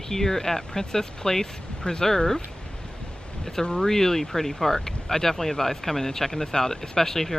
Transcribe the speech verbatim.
Here at Princess Place Preserve. It's a really pretty park. I definitely advise coming and checking this out, especially if you're